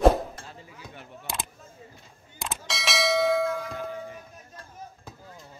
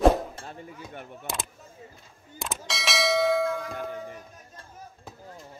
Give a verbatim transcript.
না দিলে কি করবো?